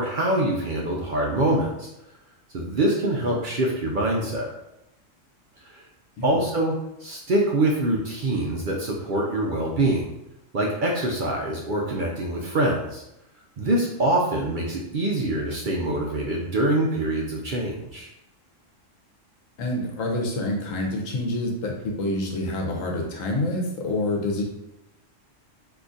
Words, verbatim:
how you've handled hard moments. So this can help shift your mindset. Also, stick with routines that support your well-being, like exercise or connecting with friends. This often makes it easier to stay motivated during periods of change. And are there certain kinds of changes that people usually have a harder time with, or does it